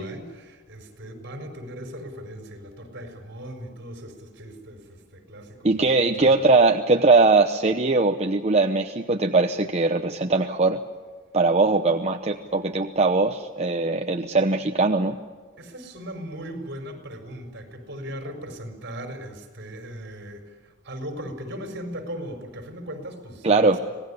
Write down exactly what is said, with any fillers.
este, van a tener esa referencia, y la torta de jamón y todos estos chistes este, clásicos. ¿Y qué, y qué, otra, qué otra serie o película de México te parece que representa mejor para vos o que, más te, o que te gusta a vos eh, el ser mexicano, ¿no? Esa es una muy buena pregunta. ¿Qué podría representar este, eh, algo con lo que yo me sienta cómodo? Porque a fin de cuentas, pues... Claro.